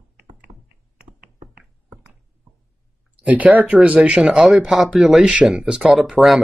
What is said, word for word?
A characterization of a population is called a parameter.